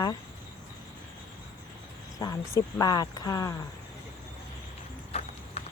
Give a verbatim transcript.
สามสิบบาทค่ะ